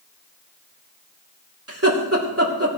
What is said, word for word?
(no speech)